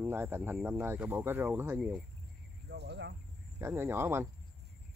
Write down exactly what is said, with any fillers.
Năm nay tình hình năm nay cái bộ cá rô nó hơi nhiều. Rô bự không? Cá nhỏ nhỏ mà anh.